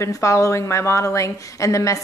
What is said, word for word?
been following my modeling and the message